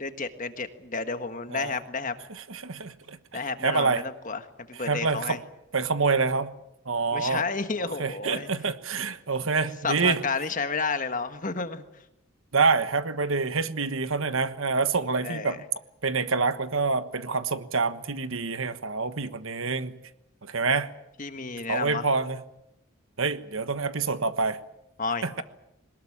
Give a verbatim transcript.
เดือนเจ็ดเดือนเจ็ดเดี๋ยวเดี๋ยวผมได้แฮปได้แฮปได้แฮปแฮปอะไรไม่ต้องกลัวแฮปปี้เบิร์ดเดย์เขาไงไปขโมยเลยครับอ๋อไม่ใช่โอ้โหโอเคสับหลักการที่ใช้ไม่ได้เลยเราได้ Happy Birthday เอช บี ดี เขาหน่อยนะแล้วส่งอะไรที่แบบเป็นเอกลักษณ์แล้วก็เป็นความทรงจำที่ดีๆให้กับสาวผู้หญิงคนนึงโอเคไหมพี่มีเนี่ยเอาไว้พอนะเฮ้ยเดี๋ยวต้องเอพิโซดต่อไปอ๋อ